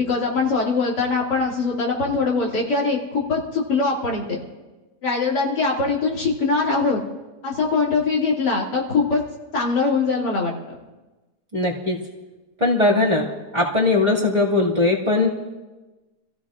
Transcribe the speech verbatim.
Because आपण sorry बोलताना आपण असं स्वतःला पण थोडं बोलतोय, की अरे खूपच चुकलो आपण इथे. रॅदर दॅन की आपण इथून शिकणार आहोत, असा पॉइंट ऑफ व्ह्यू घेतला तर खूपच चांगलं होऊन जाईल मला वाटतं. नक्कीच. पण बघा ना, आपण एवढं सगळं बोलतोय, पण